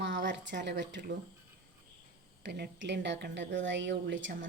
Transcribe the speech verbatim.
മാവ് അരച്ചാലേ പറ്റുള്ളൂ. പിന്നെ ഇഡ്ഡലി ഉണ്ടാക്കേണ്ടത് ഈ ഉള്ളി ചമ്മന്തി